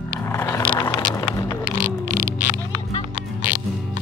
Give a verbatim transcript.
(no speech)